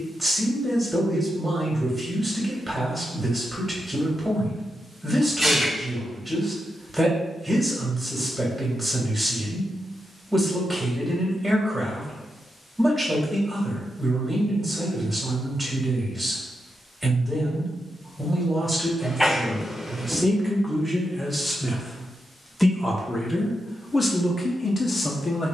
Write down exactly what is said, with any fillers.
It seemed as though his mind refused to get past this particular point. This told the geologist that his unsuspecting Sanusian was located in an aircraft, much like the other. We remained inside of this island two days, and then only lost it at shore. The same conclusion as Smith. The operator was looking into something like